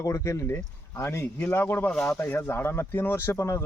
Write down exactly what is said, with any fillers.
लागवड केलेली आहे आणि ही लागवड बघा आता ह्या झाडांना तीन वर्ष पण